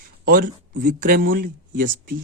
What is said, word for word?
और विक्रय मूल्य एस पी